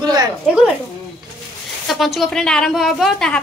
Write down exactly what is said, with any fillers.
गुरुवार ए गुरुवार त पंचुक फ्रेंड आरंभ हबो ता